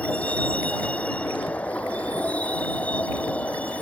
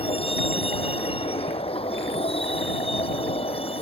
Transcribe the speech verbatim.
(no speech)